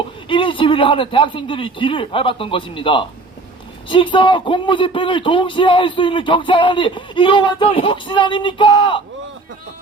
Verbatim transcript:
일 인 시위를 하는 대학생들이 길을 밟았던 것입니다. 식사와 공무집행을 동시에 할 수 있는 경찰관이 이거 완전 혁신 아닙니까?